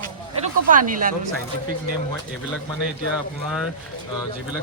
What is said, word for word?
এইটো কপা আনিলা? সাইন্টিফিক নেম হয় এইবিলাক মানে এতিয়া আপোনাৰ যিবিলাক